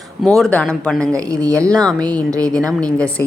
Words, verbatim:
மோர் தானம் பண்ணுங்கள். இது எல்லாமே இன்றைய தினம் நீங்கள் செய்